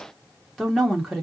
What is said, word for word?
though no one could